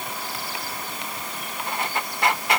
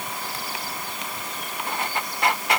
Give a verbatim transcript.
(no speech)